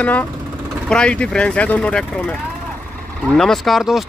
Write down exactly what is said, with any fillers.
ना price difference है दोनों ट्रैक्टरों में। नमस्कार दोस्तों।